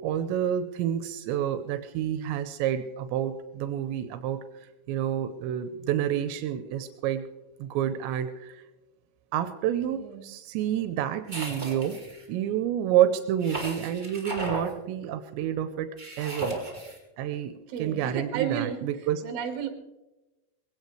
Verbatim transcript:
all the things uh, that he has said about the movie, about you know uh, the narration is quite good. And after you see that video, you watch the movie and you will not be afraid of it ever. I can Okay, I guarantee will. that because Then I will